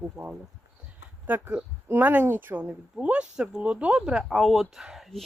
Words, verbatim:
бувало. Так, у мене нічого не відбулося, все було добре, а от